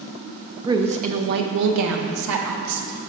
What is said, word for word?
Ruth, in a white wool gown, sat opposite.